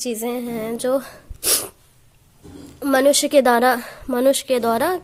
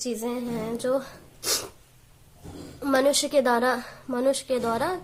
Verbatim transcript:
चीज़ें हैं जो मनुष्य के द्वारा मनुष्य के द्वारा